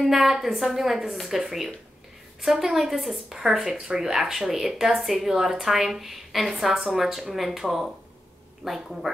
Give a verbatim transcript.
that, then something like this is good for you. Something like this is perfect for you, actually. It does save you a lot of time, and it's not so much mental like work.